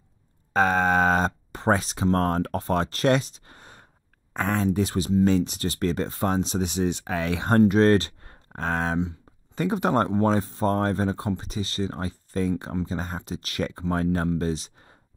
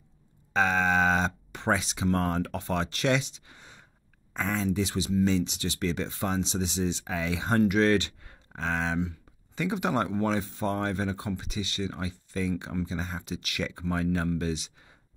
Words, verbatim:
uh, press command off our chest. And this was meant to just be a bit of fun. So this is a hundred. Um, I think I've done like one oh five in a competition. I think I'm going to have to check my numbers